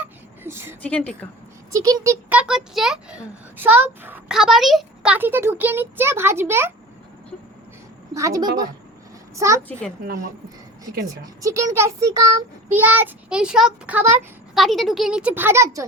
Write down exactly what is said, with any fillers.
Chicken টিক্কা chicken টিক্কা করছে, সব খাবারই কাঠিতে ঢুকিয়ে নিচ্ছে, ভাজবে ভাজবে সব চিকেন চিকেন চিকেন ক্যাপসিকাম পেঁয়াজ এই সব খাবার কাঠিতে ঢুকিয়ে নিচ্ছে ভাজার জন্য।